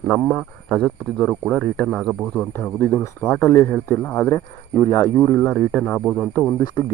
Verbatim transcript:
ನಮ್ಮ ರಜತ್ ಪತಿದವರು ಕೂಡ ರಿಟರ್ನ್ ಆಗಬಹುದು ಅಂತ ಹೇಳ್ಬೋದು. ಇದನ್ನು ಸ್ಲಾಟಲ್ಲಿ ಹೇಳ್ತಿಲ್ಲ, ಆದರೆ ಇವ್ರು ಯಾ ಇವರೆಲ್ಲ ರಿಟರ್ನ್ ಆಗ್ಬೋದು ಅಂತ ಒಂದಿಷ್ಟು